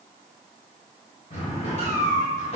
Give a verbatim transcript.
(no speech)